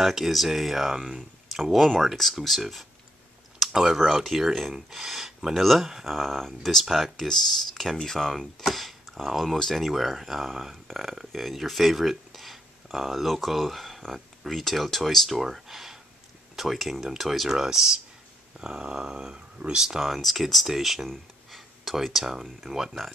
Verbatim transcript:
is a, um, a Walmart exclusive. However, out here in Manila, uh, this pack is can be found uh, almost anywhere. Uh, uh, your favorite uh, local uh, retail toy store, Toy Kingdom, Toys R Us, uh, Rustan's Kid Station, Toy Town, and whatnot.